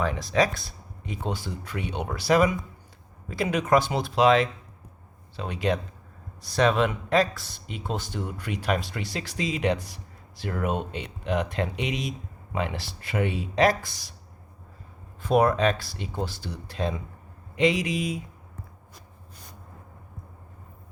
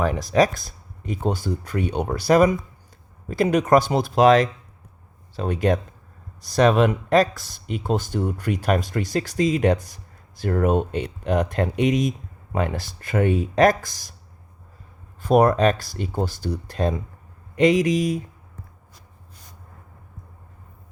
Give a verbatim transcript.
minus x equals to three over seven. We can do cross multiply, so we get seven x equals to three times three hundred sixty, that's zero, eight, uh, ten eighty minus three x. four x equals to ten eighty.